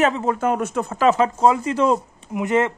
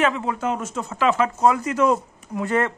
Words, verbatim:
अभी बोलता हूँ दोस्तों फटाफट, क्वालिटी तो मुझे